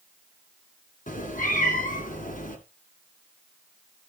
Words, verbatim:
(no speech)